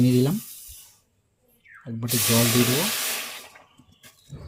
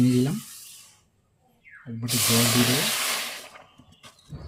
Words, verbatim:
নিয়ে দিলাম, একবারটা জল দিয়ে দেবো।